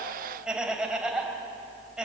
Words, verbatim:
(no speech)